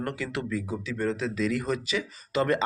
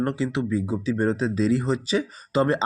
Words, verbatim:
কিন্তু বিজ্ঞপ্তি বেরোতে দেরি হচ্ছে। তবে